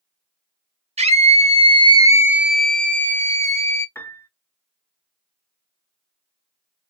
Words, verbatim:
(no speech)